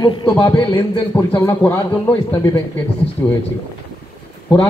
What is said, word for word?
মুক্তভাবে লেনদেন পরিচালনা করার জন্য ইসলামী ব্যাংকের সৃষ্টি হয়েছিল। কোরআন